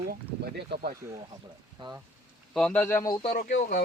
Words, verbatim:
બધે કપાસ્યો આપણે. હા, તો અંદાજે આમાં ઉતારો કેવો